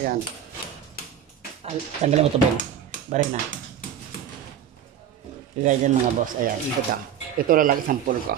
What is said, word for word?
Ayan. Tanggalin mo ito, Ben. Baray na. Ilagay dyan mga boss. Ayan. Ito. Ito lalaki sampul ko.